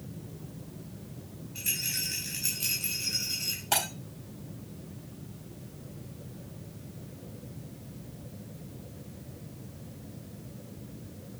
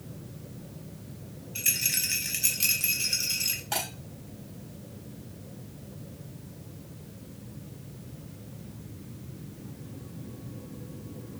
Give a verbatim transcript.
(no speech)